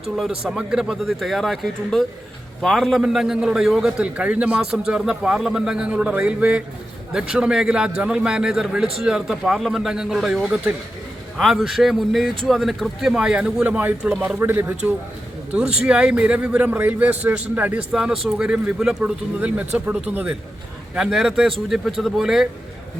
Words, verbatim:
ുള്ള ഒരു സമഗ്ര പദ്ധതി തയ്യാറാക്കിയിട്ടുണ്ട്. പാർലമെന്റ് അംഗങ്ങളുടെ യോഗത്തിൽ കഴിഞ്ഞ മാസം ചേർന്ന പാർലമെന്റ് അംഗങ്ങളുടെ റെയിൽവേ ദക്ഷിണ മേഖല ജനറൽ മാനേജർ വിളിച്ചു ചേർത്ത പാർലമെന്റ് അംഗങ്ങളുടെ യോഗത്തിൽ ആ വിഷയം ഉന്നയിച്ചു. അതിന് കൃത്യമായി അനുകൂലമായിട്ടുള്ള മറുപടി ലഭിച്ചു. തീർച്ചയായും ഇരവിപുരം റെയിൽവേ സ്റ്റേഷൻ്റെ അടിസ്ഥാന സൗകര്യം വിപുലപ്പെടുത്തുന്നതിൽ മെച്ചപ്പെടുത്തുന്നതിൽ ഞാൻ നേരത്തെ സൂചിപ്പിച്ചതുപോലെ